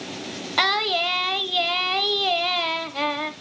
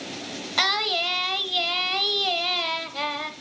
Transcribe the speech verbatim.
Oh yeah, yeah, yeah.